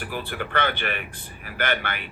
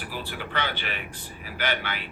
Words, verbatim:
to go to the projects, and that night